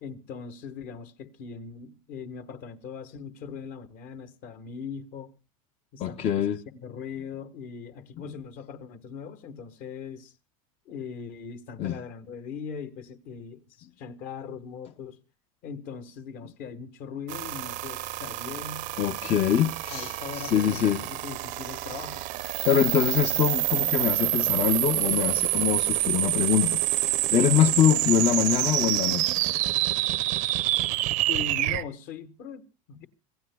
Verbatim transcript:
Entonces, digamos que aquí en, en mi apartamento hace mucho ruido en la mañana, está mi hijo, Ok, estamos haciendo ruido y aquí como son unos apartamentos nuevos, entonces eh, están taladrando de día y pues eh, se escuchan carros, motos, entonces digamos que hay mucho ruido y no puedo escuchar bien. ok. A esta hora Sí, pues sí, es sí. un poquito difícil el trabajo. Pero entonces esto como que me hace pensar algo o me hace como surgir una pregunta. ¿Eres más productivo en la mañana o en la noche? Eh, no, soy pro-